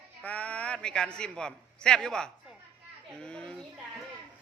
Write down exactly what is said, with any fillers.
ป้ามีการซิมพร้อมแซ่บอยู่บ่อืม